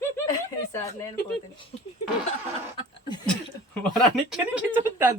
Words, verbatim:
ఈసారి నేను పోతాను వరానికి చూస్తాను